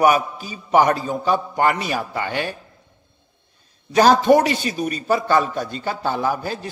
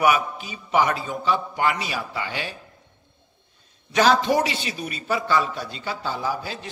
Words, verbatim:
की पहाड़ियों का पानी आता है, जहां थोड़ी सी दूरी पर कालका जी का तालाब है।